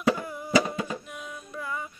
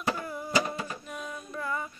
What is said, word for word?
Nabra